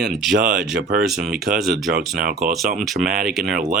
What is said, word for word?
judge a person because of drugs and alcohol, something traumatic in their life.